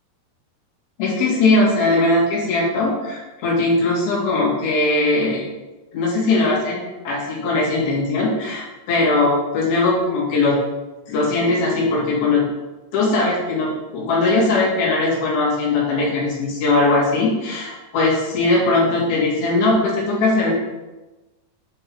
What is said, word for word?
Es que sí, o sea, de verdad que es cierto, porque incluso como que, no sé si lo hacen así con esa intención, pero pues luego como que lo, lo sientes así, porque cuando tú sabes que no, cuando ellos saben que no eres bueno haciendo tal ejercicio o algo así, pues sí de pronto te dicen, no, pues te toca hacer